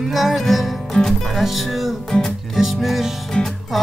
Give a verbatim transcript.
Nerede kaç yıl geçmiş